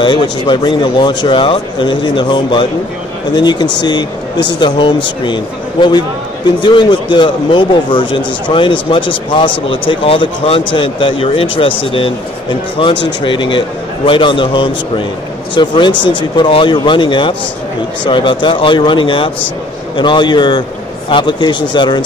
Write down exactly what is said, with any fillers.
which is by bringing the launcher out and hitting the home button. And then you can see this is the home screen. What we've been doing with the mobile versions is trying as much as possible to take all the content that you're interested in and concentrating it right on the home screen. So for instance, we put all your running apps, oops, sorry about that, all your running apps and all your applications that are